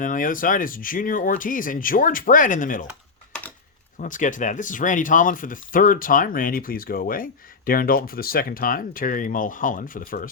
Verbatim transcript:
And on the other side is Junior Ortiz and George Brett in the middle. Let's get to that. This is Randy Tomlin for the third time. Randy, please go away. Darren Daulton for the second time. Terry Mulholland for the first.